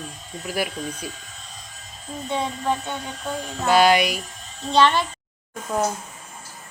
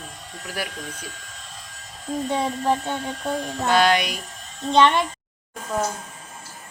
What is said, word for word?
இப்படிதான் இருக்கும் மிஸ். இந்த பட்டர் இருக்கு. பை. இங்க